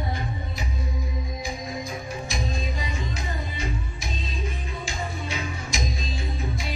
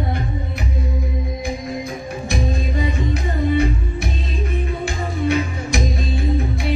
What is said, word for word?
(no speech)